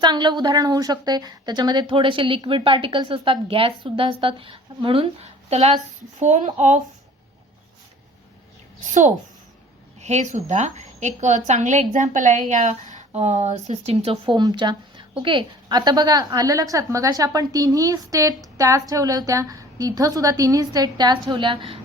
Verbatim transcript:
चांगलं उदाहरण होऊ शकते. त्याच्यामध्ये थोडेसे लिक्विड पार्टिकल्स असतात, गॅस सुद्धा असतात, म्हणून त्याला फोम ऑफ सोफ हे सुद्धा एक चांगलं एक्झाम्पल आहे या सिस्टीमचं फोमच्या. ओके, आता बघा आलं लक्षात, मगाशी आपण तिन्ही स्टेट त्याच ठेवल्या होत्या, इथं सुद्धा तिन्ही स्टेट त्याच ठेवल्या.